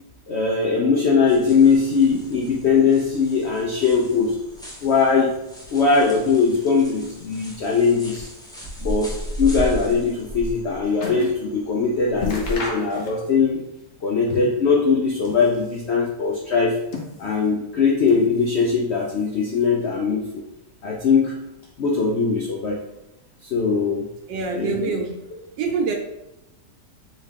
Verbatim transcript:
uh, emotional intimacy, independency, and shared goals. Why, why although it comes with the challenges, but you guys are ready to face it and you are ready to be committed and intentional about staying connected, not only survive the distance but strive and creating a relationship that is resilient and meaningful. I think both of you will survive. So, Yeah, they will. Even the